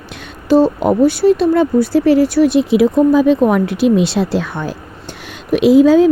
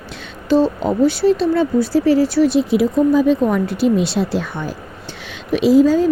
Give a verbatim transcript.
তো অবশ্যই তোমরা বুঝতে পেরেছো যে কীরকমভাবে কোয়ান্টিটি মেশাতে হয়। তো এইভাবে